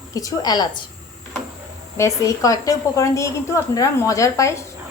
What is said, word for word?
কিছু এলাচ। ব্যাস এই কয়েকটা উপকরণ দিয়ে কিন্তু আপনারা মজার পায়েস